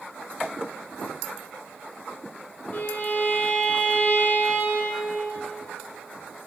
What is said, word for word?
(no speech)